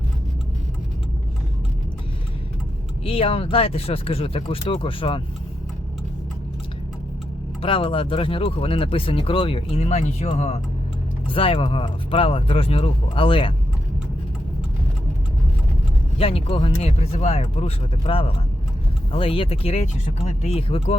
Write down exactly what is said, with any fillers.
І я вам, знаєте, що скажу, таку штуку, що правила дорожнього руху, вони написані кров'ю, і немає нічого зайвого в правилах дорожнього руху. Але я нікого не призиваю порушувати правила, але є такі речі, що коли ти їх виконуєш,